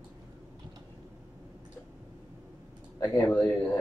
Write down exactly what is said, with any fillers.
I can't believe it didn't